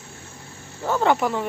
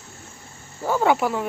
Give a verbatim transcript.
Dobra, panowie.